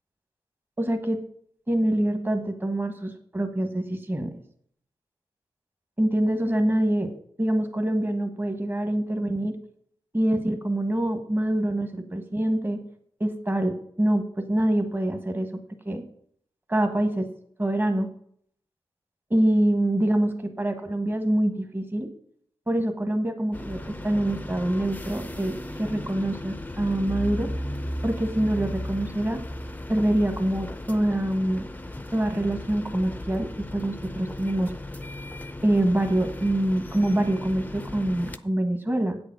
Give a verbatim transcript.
O sea, que tiene libertad de tomar sus propias decisiones. ¿Entiendes? O sea, nadie, digamos, Colombia no puede llegar a intervenir y decir como no, Maduro no es el presidente, es tal. No, pues nadie puede hacer eso porque cada país es soberano. Y digamos que para Colombia es muy difícil. Por eso Colombia como que está en un estado neutro de que reconoce a Maduro, porque si no lo reconociera, perdería como toda, mm, toda relación comercial y pues nosotros tenemos eh, varios, mm, como varios comercio con, con Venezuela.